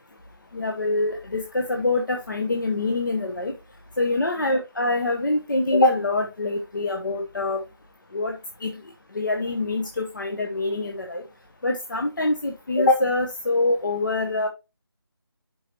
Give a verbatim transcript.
Yeah, we'll discuss about uh, finding a meaning in the life. So you know, have I have been thinking a lot lately about uh, what it really means to find a meaning in the life. But sometimes it feels uh, so over. Uh,